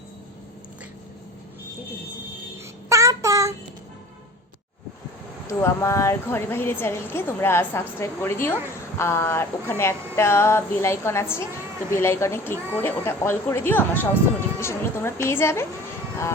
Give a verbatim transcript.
Tata. তো আমার ঘরে বাহিরে চ্যানেলকে তোমরা সাবস্ক্রাইব করে দিও, আর ওখানে একটা বেল আইকন আছে, তো বেল আইকনে ক্লিক করে ওটা অল করে দিও, আমার সমস্ত নোটিফিকেশনগুলো তোমরা পেয়ে যাবে।